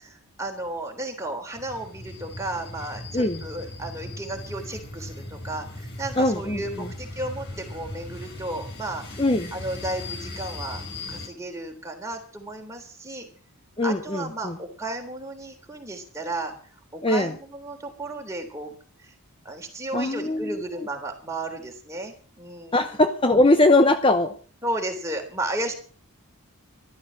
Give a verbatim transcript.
あの、何かを花を見るとか、まあ、ちょっと、うん。あの、生垣をチェックするとか、なんかそううんうんうん。いう目的を持ってこう巡ると、まあ、うん。あの、だいぶ時間は稼げるかなと思いますし、あうんとは、まあ、うんうん。お買い物に行くんでしたら、お買いええ。物のところでこう、あ、必あ要以上にぐるぐるまが回るですね。うん。あ。お店の中を。そうです。ま、あやし